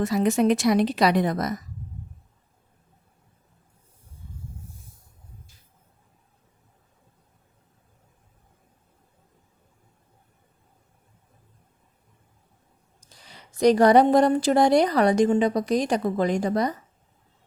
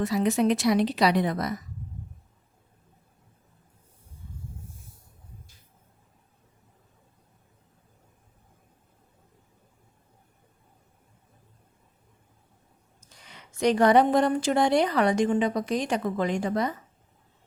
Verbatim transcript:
ସାଙ୍ଗେ ସାଙ୍ଗେ ଛାଣିକି କାଢ଼ିଦେବା। ସେ ଗରମ ଗରମ ଚୂଡ଼ାରେ ହଳଦୀ ଗୁଣ୍ଡ ପକାଇ ତାକୁ ଗୋଳେଇ ଦେବା।